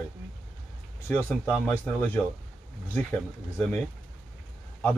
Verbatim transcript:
Přijel jsem tam, Meissner ležel břichem k zemi.